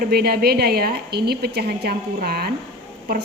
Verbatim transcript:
Berbeda-beda ya, ini pecahan campuran.